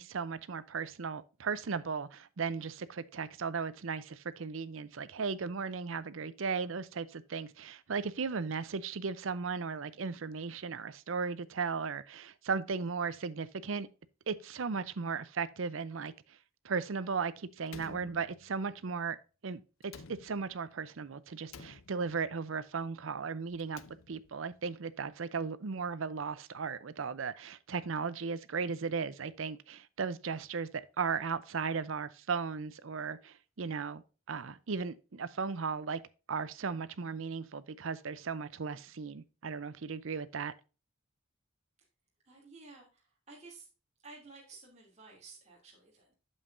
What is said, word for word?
so much more personal personable than just a quick text, although it's nice if for convenience, like, "Hey, good morning, have a great day," those types of things. But, like, if you have a message to give someone or, like, information or a story to tell or something more significant, it it's so much more effective and, like, personable. I keep saying that word, but it's so much more im it's it's so much more personable to just deliver it over a phone call or meeting up with people. I think that that's, like, a l more of a lost art with all the technology, as great as it is. I think those gestures that are outside of our phones or, you know, uh, even a phone call, like, are so much more meaningful because they're so much less seen. I don't know if you'd agree with that. Uh, yeah, I guess I'd like some advice actually then.